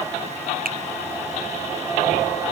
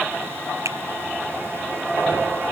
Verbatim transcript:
(no speech)